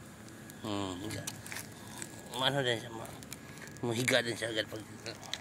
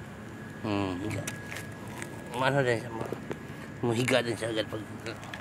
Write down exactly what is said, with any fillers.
Hmm, mana din siya mo. Muhiga din siya agad pag